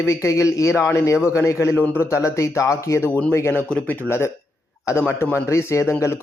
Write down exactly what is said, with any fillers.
தெரிவிக்கையில் ஈரானின் ஏவுகணைகளில் ஒன்று தளத்தை தாக்கியது உண்மை என குறிப்பிட்டுள்ளது. அது மட்டுமன்றி சேதங்கள்